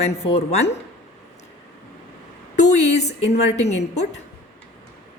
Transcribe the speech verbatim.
point four one. two is inverting input.